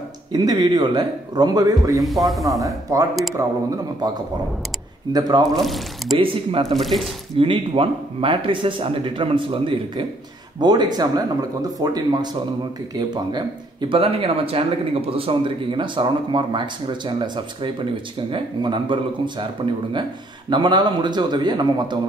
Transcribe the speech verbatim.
இந்த வீடியோவில் ரொம்பவே ஒரு இம்பார்ட்டண்டான பார்ட் பி ப்ராப்ளம் வந்து நம்ம பார்க்க போகிறோம். இந்த problem basic mathematics unit one matrices and டிட்டர்மினன்ட்ஸில் வந்து இருக்குது. போர்டு எக்ஸாமில் நம்மளுக்கு வந்து ஃபோர்டீன் மார்க்ஸில் வந்து நம்மளுக்கு கேட்பாங்க. இப்போ தான் நீங்கள் நம்ம சேனலுக்கு நீங்கள் புதுசாக வந்திருக்கீங்கன்னா சரவணகுமார் மேக்ஸுங்கிற சேனலை சப்ஸ்கிரைப் பண்ணி வச்சுக்கோங்க. உங்கள் நண்பர்களுக்கும் ஷேர் பண்ணி விடுங்க. நம்மளால் முடிஞ்ச உதவியை நம்ம மற்றவங்க